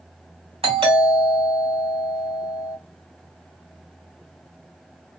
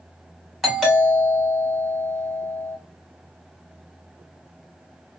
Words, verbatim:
(no speech)